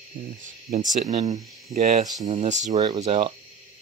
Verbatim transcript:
It's been sitting in gas, and then this is where it was out.